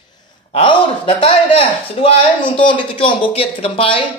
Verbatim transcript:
Au, datai dah. Sedua eh nonton di tujuan bukit ke tempat.